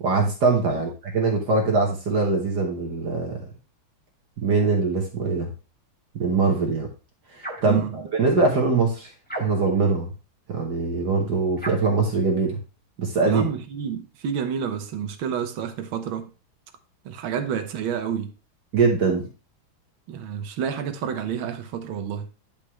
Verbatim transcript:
وهتستمتع يعني اكنك بتتفرج كده على سلسله لذيذه من ال من اللي اسمه ايه ده، من مارفل يعني. طب مم. بالنسبه للافلام المصري، احنا ظالمينهم يعني، برضو في افلام مصري جميله بس يا عم قديم. في في جميلة، بس المشكلة يا اسطى آخر فترة الحاجات بقت سيئة قوي. جدا. يعني مش لاقي حاجة اتفرج عليها آخر فترة والله.